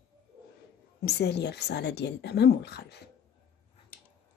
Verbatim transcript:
مساليه الفصاله ديال الامام والخلف.